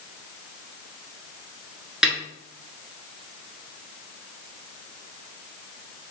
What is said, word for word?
(no speech)